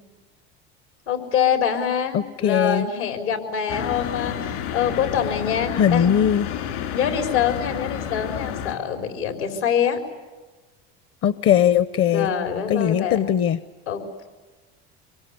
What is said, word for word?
Ok bà ha. Ok, Rồi hẹn gặp bà hôm ờ, ờ, cuối tuần này nha. Ê, hình như nhớ đi sớm nha, nhớ đi sớm nha, sợ bị ờ, kẹt xe á. ok, ok. Rồi bye Có gì bye nhắn bà. tin tôi nha. Ok.